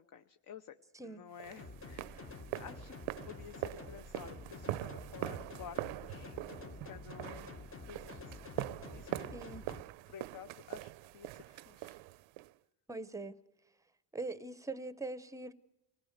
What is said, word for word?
cães. Eu sei, sim, não é? Acho que podia ser engraçado se fosse placas de canal. Sim. Por acaso, acho que podia ser. Pois é. E seria até agir